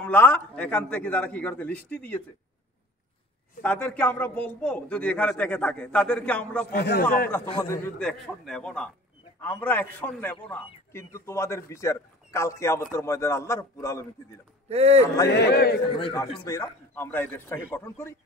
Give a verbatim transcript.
মামলা এখান থেকে যারা কি করতে লিস্টি দিয়েছে তাদেরকে আমরা বলবো, যদি এখানে থেকে থাকে তাদেরকে আমরা বলবো আমরা তোমাদের বিরুদ্ধে অ্যাকশন নেব না, আমরা অ্যাকশন নেব না, কিন্তু তোমাদের বিচার কাল কিয়ামতের ময়দানে আল্লাহ রাব্বুল আলামিনকে দিলাম। আমরা এই দেশটাকে গঠন করি।